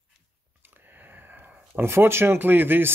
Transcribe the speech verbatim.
Unfortunately, this